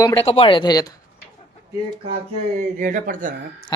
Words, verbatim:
कोंबड्या का पाळल्यात ह्याच्यात ते काचे रेडा पडतात ना